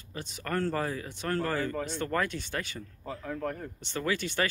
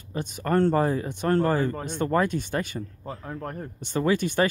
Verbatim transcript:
It's owned by, it's owned by, by it's the Waiti station. What, owned by who? It's the Waiti station.